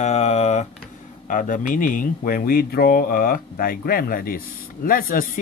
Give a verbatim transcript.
uh, uh, the meaning when we draw a diagram like this. Let's assume